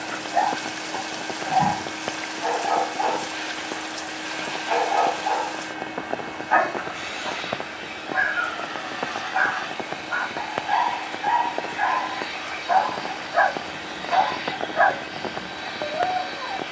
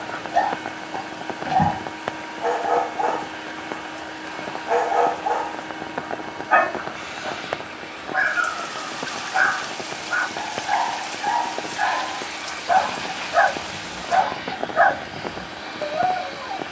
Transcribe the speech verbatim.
(no speech)